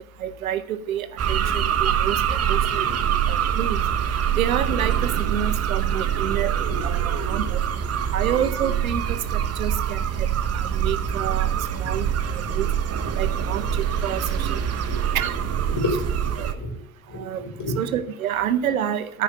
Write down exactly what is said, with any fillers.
I try to pay attention to those emotional uh, clues. They are like the signals from my inner uh, compass. I also think the structures can help uh, make uh, small uh, rules like not check uh, social uh, social media until I,